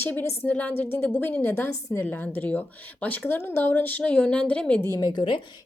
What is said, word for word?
Bir şey beni sinirlendirdiğinde bu beni neden sinirlendiriyor? Başkalarının davranışına yönlendiremediğime göre